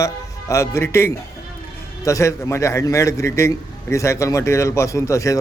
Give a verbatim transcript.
greeting तसेच म्हणजे handmade greeting recycle मटेरियलपासून तसेच